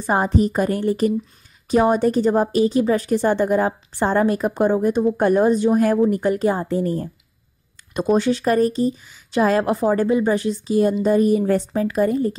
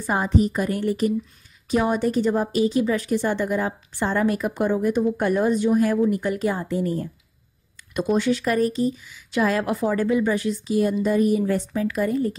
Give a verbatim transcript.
साथ ही करें। लेकिन क्या होता है कि जब आप एक ही ब्रश के साथ अगर आप सारा मेकअप करोगे तो वो कलर्स जो हैं वो निकल के आते नहीं हैं। तो कोशिश करें कि चाहे आप अफोर्डेबल ब्रशेस के अंदर ही इन्वेस्टमेंट करें, लेकिन